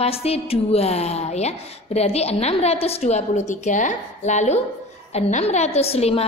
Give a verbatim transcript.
pasti dua ya. Berarti enam ratus dua puluh tiga lalu enam ratus lima